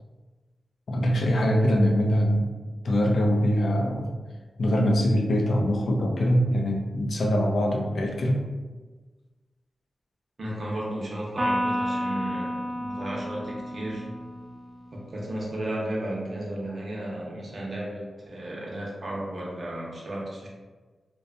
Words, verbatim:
ما عندكش أي حاجة كده نعملها تغير جو بيها من غير ما نسيب البيت أو نخرج أو كده، يعني نتسلى مع بعض من بعيد كده؟ احنا برضو مش هنطلع من البيت عشان ما نضيعش وقت كتير. فكرت ندخل نلعب لعبة على الجهاز ولا حاجة، مثلا لعبة آه، آلهة حرب ولا شبه تشيك.